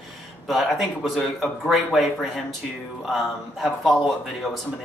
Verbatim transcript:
But I think it was a, a great way for him to um, have a follow-up video with some of the